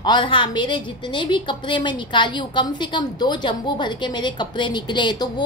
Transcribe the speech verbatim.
और हाँ, मेरे जितने भी कपड़े मैं निकाली हूँ, कम से कम दो जंबू भर के मेरे कपड़े निकले, तो वो